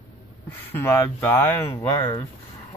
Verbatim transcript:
My body works.